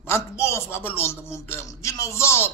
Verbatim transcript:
Want boos, Babylon, de moeder, dinosaur.